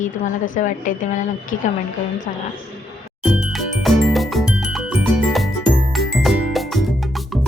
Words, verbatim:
तुम्हाला कसं वाटतंय ते मला नक्की कमेंट करून सांगा.